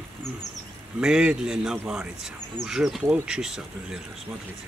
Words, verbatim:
Медленно варится. Уже полчаса, друзья, смотрите.